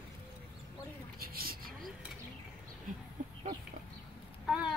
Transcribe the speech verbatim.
What do you want? uh,